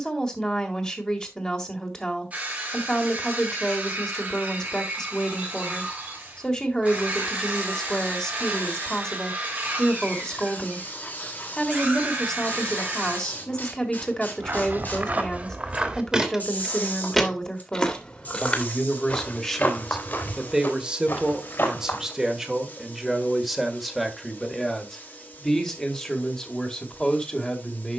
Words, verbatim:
It was almost nine when she reached the Nelson Hotel, and found the covered tray with Mister Berwin's breakfast waiting for her, so she hurried with it to Geneva Square as speedily as possible, fearful of a scolding. Having admitted herself into the house, Missus Kebby took up the tray with both hands, and pushed open the sitting-room door with her foot. Of the universal machines, that they were simple and substantial and generally satisfactory but adds, these instruments were supposed to have been made